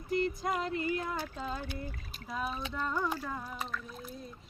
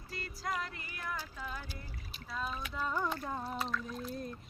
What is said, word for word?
ছাড়িয়া তারে দাও দাও দাও রে।